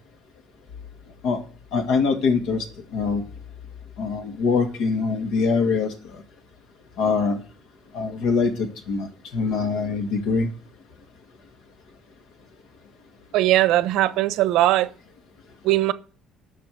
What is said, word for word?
Uh, I, I'm not interested uh, uh, working on the areas that are uh, related to my to my degree. Oh yeah, that happens a lot. We might